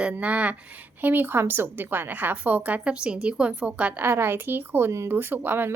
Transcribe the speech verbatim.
เดินหน้าให้มีความสุขดีกว่านะคะโฟกัสกับสิ่งที่ควรโฟกัสอะไรที่คุณรู้สึกว่ามัน